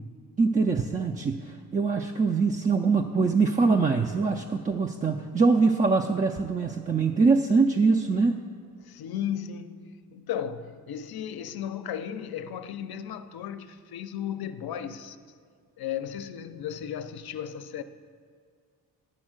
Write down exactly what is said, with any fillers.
Que interessante. Eu acho que eu vi sim alguma coisa. Me fala mais. Eu acho que eu estou gostando. Já ouvi falar sobre essa doença também. Interessante isso, né? Sim, sim. Então, esse, esse Novocaine é com aquele mesmo ator que fez o The Boys. É, não sei se você já assistiu essa série.